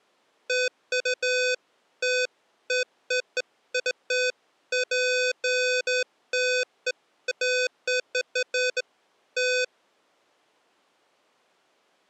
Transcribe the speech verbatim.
(no speech)